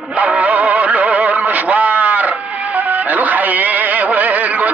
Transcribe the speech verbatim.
طولوا المشوار قالوا حياه